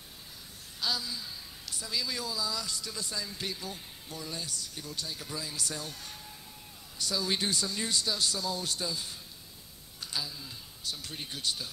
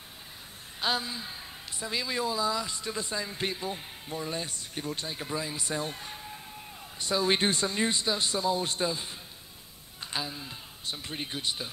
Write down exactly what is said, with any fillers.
Um, so here we all are, still the same people, more or less, give or take a brain cell. So we do some new stuff, some old stuff, and some pretty good stuff.